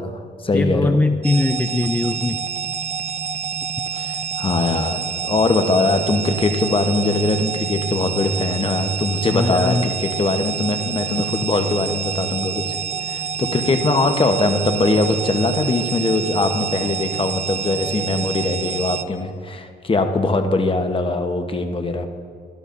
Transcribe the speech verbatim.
सही एक ओवर में तीन विकेट ले लिए उसने। हाँ यार, और बताओ यार, तुम क्रिकेट के बारे में, मुझे लग रहा है तुम क्रिकेट के बहुत बड़े फैन हो यार। तुम मुझे हाँ बताओ यार यार। क्रिकेट के बारे में, तुम्हें मैं तुम्हें फुटबॉल के बारे में बता दूंगा कुछ। तो क्रिकेट में और क्या होता है, मतलब बढ़िया कुछ चल रहा था बीच में जो, जो आपने पहले देखा हो, मतलब जो ऐसी मेमोरी रह गई हो आपके में कि आपको बहुत बढ़िया लगा वो गेम वगैरह।